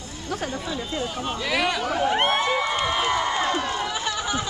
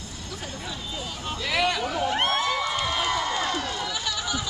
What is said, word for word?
都选择自己的自己的想法。